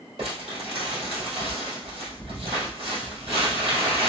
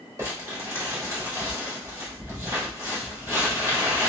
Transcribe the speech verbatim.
(no speech)